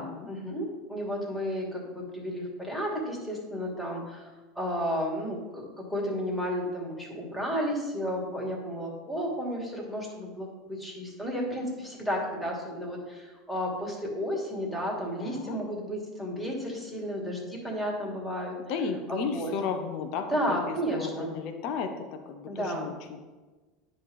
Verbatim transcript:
Мгм. И вот мы как бы привели в порядок, естественно, там, а, ну, к какой-то минимальный там, в общем, убрались. Я по я помыла пол, помню, всё равно, чтобы было как бы чисто. Ну, я, в принципе, всегда, когда особенно вот, а, после осени, да, там листья Так. могут быть, там ветер сильный, дожди, понятно, бывают. Да и А, пыль вот. всё равно, да, Да, какая-то из города конечно. налетает, это как бы тоже не Да. очень.